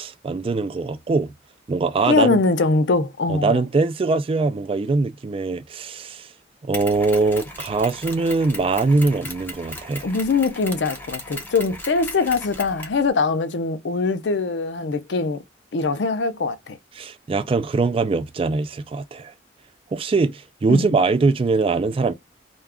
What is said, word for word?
만드는 것 같고 뭔가 아 나는 끼워넣는 정도? 어, 어. 나는 댄스 가수야 뭔가 이런 느낌의 어 가수는 많이는 없는 것 같아. 무슨 느낌인지 알 것 같아. 좀 댄스 가수다 해서 나오면 좀 올드한 느낌이라고 생각할 것 같아. 약간 그런 감이 없지 않아 있을 것 같아. 혹시 요즘 음. 아이돌 중에는 아는 사람